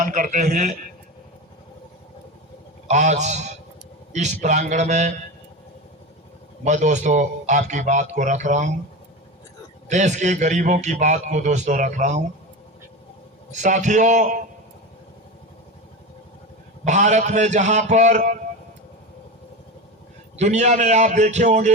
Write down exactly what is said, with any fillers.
करते हुए आज इस प्रांगण में मैं दोस्तों आपकी बात को रख रहा हूं, देश के गरीबों की बात को दोस्तों रख रहा हूं। साथियों, भारत में जहां पर दुनिया में आप देखे होंगे